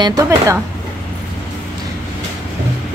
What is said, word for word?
तो बेटा